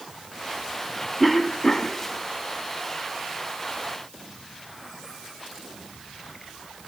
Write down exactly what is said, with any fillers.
(no speech)